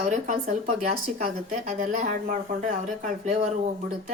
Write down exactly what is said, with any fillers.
ಅವರೆಕಾಳು ಸ್ವಲ್ಪ ಗ್ಯಾಸ್ಟ್ರಿಕ್ ಆಗುತ್ತೆ, ಅದೆಲ್ಲ ಆ್ಯಡ್ ಮಾಡಿಕೊಂಡ್ರೆ ಅವರೆಕಾಳು ಫ್ಲೇವರ್ ಹೋಗ್ಬಿಡುತ್ತೆ.